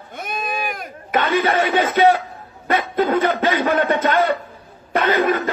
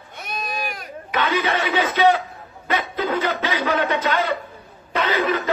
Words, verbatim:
কাজী যারা এই দেশকে ব্যক্তি পূজার দেশ বানাতে চায় তাদের বিরুদ্ধে